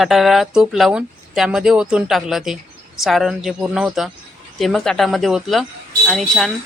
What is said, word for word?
ताटाला तूप लावून त्यामध्ये ओतून टाकलं ते सारण जे पूर्ण होतं ते मग ताटामध्ये ओतलं आणि छान